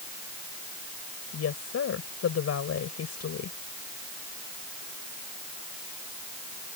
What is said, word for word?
"Yes, sir," said the valet, hastily.